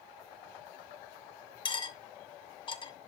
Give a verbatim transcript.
(no speech)